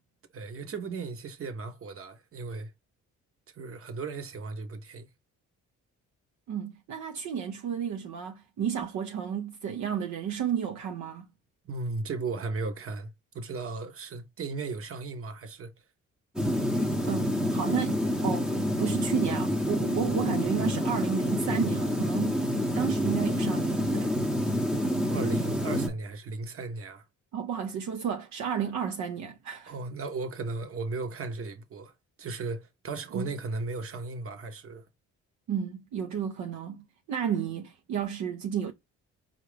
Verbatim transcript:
对，因为这部电影其实也蛮火的，因为就是很多人也喜欢这部电影。嗯，那他去年出的那个什么《你想活成怎样的人生》，你有看吗？嗯，这部我还没有看，不知道是电影院有上映吗？还是嗯，好，那哦，不是去年啊，我我我感觉应该是二零零三年，可能当时应该有上映。对，二零二三年还是零三年啊？哦，不好意思，说错了，是二零二三年。哦，那我可能我没有看这一部，就是当时国内可能没有上映吧，还是嗯，有这个可能。那你要是最近有